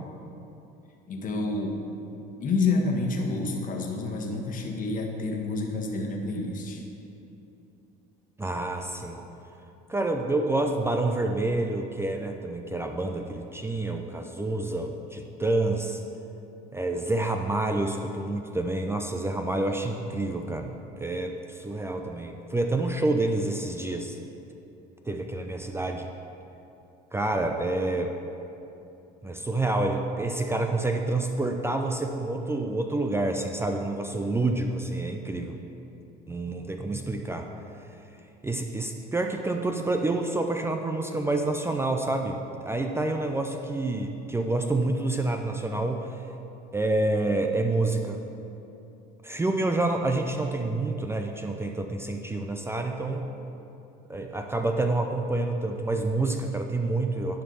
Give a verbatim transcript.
Então, indiretamente eu ouço o Cazuza, mas eu nunca cheguei a ter músicas dele na minha playlist. Ah, sim. Cara, eu, eu gosto do Barão Vermelho, que é, né, também, que era a banda que ele tinha, o Cazuza, o Titãs, é, Zé Ramalho eu escuto muito também. Nossa, Zé Ramalho eu acho incrível, cara. É surreal também. Fui até num show deles esses dias, que teve aqui na minha cidade. Cara, é, é surreal. Ele- esse cara consegue transportar você para um outro, outro lugar, assim, sabe? Um negócio lúdico, assim, é incrível. Não, não tem como explicar. Esse, esse- pior que cantores, bra- eu sou apaixonado por música mais nacional, sabe? Aí tá aí um negócio que, que eu gosto muito do cenário nacional, é, é música. Filme eu já não- a gente não tem muito, né? A gente não tem tanto incentivo nessa área, então é, acaba até não acompanhando tanto. Mas música, cara, tem muito. Eu